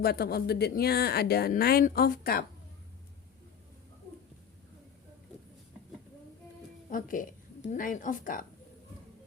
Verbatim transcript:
Bottom of the deck-nya ada Nine of Cup. Oke, okay. Nine of Cup.